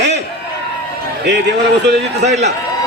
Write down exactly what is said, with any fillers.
ए देवाला बसवले साईडला.